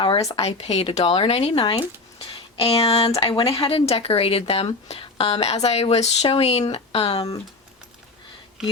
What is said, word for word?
flowers. I paid a dollar ninety-nine, and I went ahead and decorated them. Um, as I was showing um,